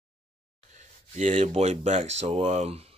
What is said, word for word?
Yeah, your boy back. So um